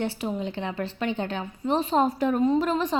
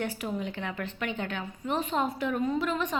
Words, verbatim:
Just உங்களுக்கு நான் press பண்ணி காட்டுறேன். அவ்வளோ சாஃப்டாக ரொம்ப ரொம்ப சாஃப்ட்